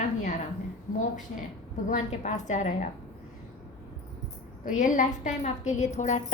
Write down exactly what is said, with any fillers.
आराम ही आराम है, मोक्ष है, भगवान के पास जा रहे हैं आप। तो ये लाइफ टाइम आपके लिए थोड़ा